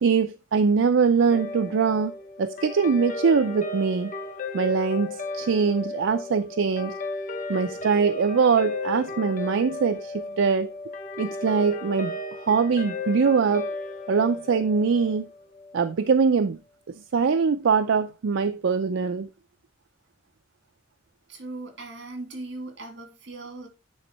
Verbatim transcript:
If I never learned to draw, the sketching matured with me. My lines changed as I changed. My style evolved as my mindset shifted. It's like my hobby grew up alongside me, uh, becoming a silent part of my personal. True, and do you ever feel